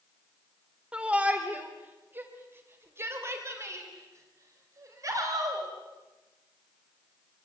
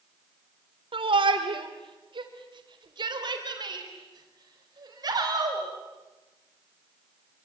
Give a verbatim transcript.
Who are you? Get, get away from me! No!